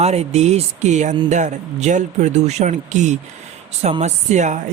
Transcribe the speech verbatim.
हमारे देश के अंदर जल प्रदूषण की समस्या